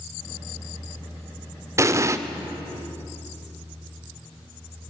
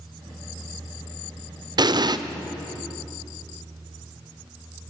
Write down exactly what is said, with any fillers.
(no speech)